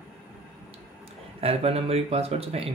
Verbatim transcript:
Alphanumeric passwords of an